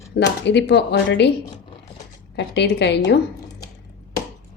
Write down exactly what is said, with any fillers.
എന്താ ഇതിപ്പോൾ already cut ചെയ്ത് കഴിഞ്ഞു.